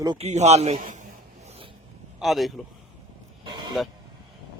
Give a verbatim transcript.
ਚਲੋ ਕੀ ਹਾਲ ਨੇ, ਆਹ ਦੇਖ ਲਓ ਲੈ